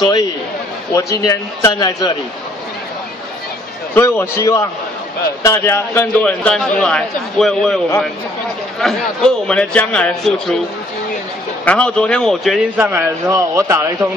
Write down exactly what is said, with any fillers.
所以我今天站在这里，所以我希望大家更多人站出来，为为我们为我们的将来付出。然后昨天我决定上来的时候，我打了一通。